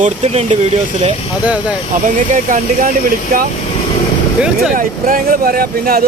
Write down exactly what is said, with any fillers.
കൊടുത്തിട്ടുണ്ട് വീഡിയോസില്. അതെ അതെ. അപ്പൊ നിങ്ങൾക്ക് കണ്ടു കണ്ട് വിളിക്കാം, തീർച്ചയായും അഭിപ്രായങ്ങൾ പറയാം. പിന്നെ അത്